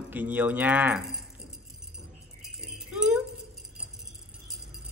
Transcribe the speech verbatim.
kỳ nhiều nha.